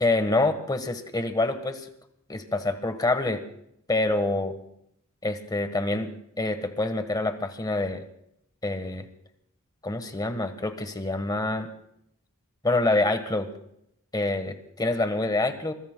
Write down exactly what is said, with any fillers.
Eh, no, pues es, el igual lo puedes es pasar por cable, pero este también eh, te puedes meter a la página de eh, ¿cómo se llama? Creo que se llama, bueno, la de iCloud. Eh, tienes la nube de iCloud